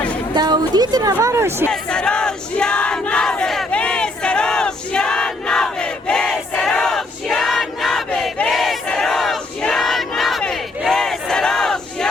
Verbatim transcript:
Daudit Navarrosi. Beserojyanave, Beserojyanave, Beserojyanave, Beserojyanave, Beserojyanave.